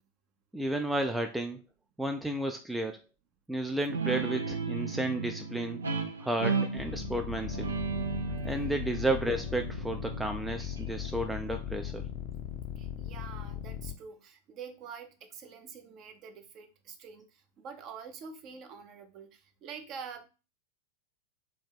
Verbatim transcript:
Even while hurting, one thing was clear: New Zealand played with insane discipline, heart, and sportsmanship, and they deserved respect for the calmness they showed under pressure. Yeah, that's true. Their quiet excellency made the defeat sting, but also feel honorable. Like uh,